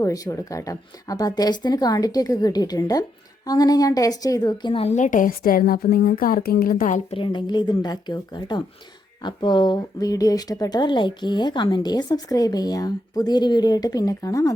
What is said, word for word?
ഒഴിച്ചു കൊടുക്കാം കേട്ടോ. അപ്പോൾ അത്യാവശ്യത്തിന് ക്വാണ്ടിറ്റിയൊക്കെ കിട്ടിയിട്ടുണ്ട്. അങ്ങനെ ഞാൻ ടേസ്റ്റ് ചെയ്ത് നോക്കി, നല്ല ടേസ്റ്റായിരുന്നു. അപ്പോൾ നിങ്ങൾക്ക് ആർക്കെങ്കിലും താല്പര്യം ഉണ്ടെങ്കിൽ ഇത് ഉണ്ടാക്കി നോക്കുക കേട്ടോ. അപ്പോൾ വീഡിയോ ഇഷ്ടപ്പെട്ടവർ ലൈക്ക് ചെയ്യുക, കമൻറ്റ് ചെയ്യുക, സബ്സ്ക്രൈബ് ചെയ്യുക. പുതിയൊരു വീഡിയോ ആയിട്ട് പിന്നെ കാണാം.